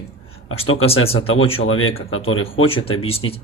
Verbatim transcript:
А что касается того человека, который хочет объяснить